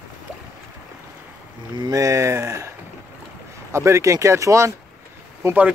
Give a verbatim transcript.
Man, I bet he can catch one.